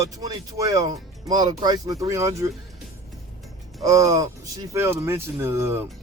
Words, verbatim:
A twenty twelve model Chrysler three hundred. Uh, she failed to mention the uh,